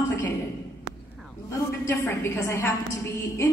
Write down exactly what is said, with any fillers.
complicated, a little bit different because I happen to be in